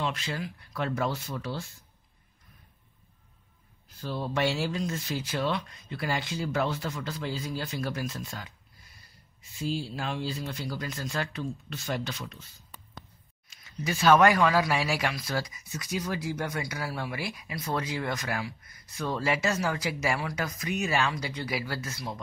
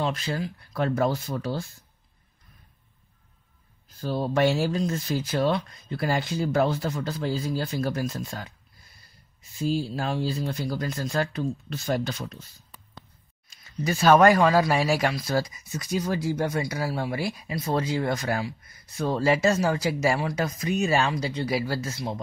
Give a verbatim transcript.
option called browse photos. So by enabling this feature, you can actually browse the photos by using your fingerprint sensor. See, now I'm using my fingerprint sensor to, to swipe the photos. This Huawei Honor nine A comes with sixty-four G B of internal memory and four G B of RAM. So let us now check the amount of free RAM that you get with this mobile.